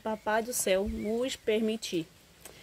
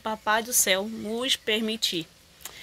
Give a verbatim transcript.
Papai do céu nos permitir.